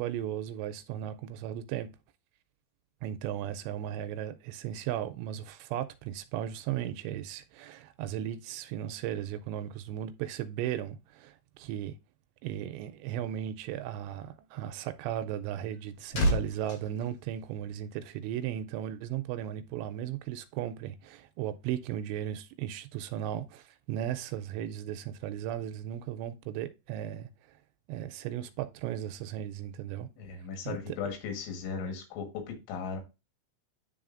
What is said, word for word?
valioso vai se tornar com o passar do tempo. Então, essa é uma regra essencial, mas o fato principal justamente é esse. As elites financeiras e econômicas do mundo perceberam que e, realmente a, a sacada da rede descentralizada não tem como eles interferirem, então eles não podem manipular, mesmo que eles comprem ou apliquem o dinheiro institucional nessas redes descentralizadas, eles nunca vão poder é, é, serem os patrões dessas redes, entendeu? É, mas sabe o que eu acho que eles fizeram? Eles optaram